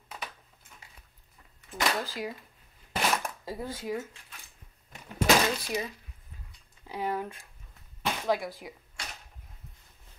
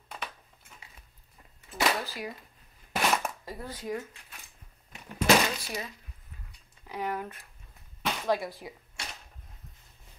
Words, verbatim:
It goes here. It goes here. It goes here. And that goes here.